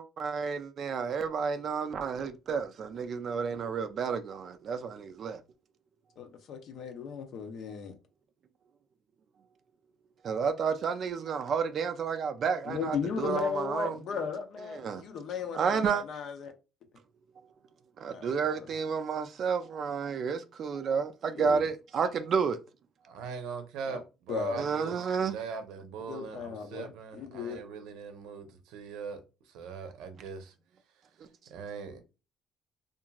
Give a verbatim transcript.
right now. Everybody know I'm not hooked up, so niggas know it ain't no real battle going. That's why niggas left. So what the fuck you made the room for again? Cause I thought y'all niggas gonna hold it down till I got back. I ain't know how to do it on my own, bro. Man, you the main one. I ain't know. I do everything with myself around here. It's cool though. I got it. I can do it. I ain't gonna cap, bro. Uh-huh. Today I've been bulling, I'm sipping. I ain't really in the mood to tee up, so I, I guess I ain't.